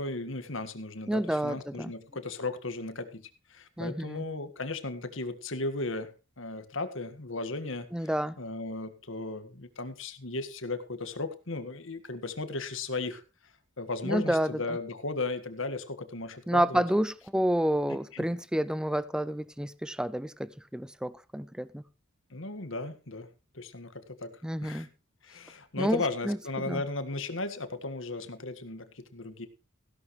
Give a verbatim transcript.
Ой, ну и финансы нужны, да, Ну то есть да, финансы да-да. нужно в какой-то срок тоже накопить. Мгм. Поэтому, конечно, на такие вот целевые, э, траты, вложения, э, Да. то и там вс есть всегда какой-то срок. Ну, и как бы смотришь из своих Ну возможностей, да-да-да. да, дохода и так далее, сколько ты можешь Ну, а откладывать. подушку, в принципе, я думаю, вы откладываете не спеша, да, без каких-либо сроков конкретных? Ну да, да, то есть оно как-то так. Мгм. Но это Ну, в важно. Это, принципе, надо, да. наверно, надо начинать, а потом уже смотреть на какие-то другие